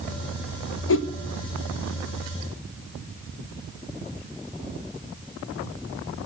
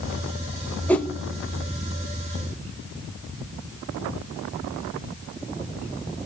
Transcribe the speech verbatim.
(no speech)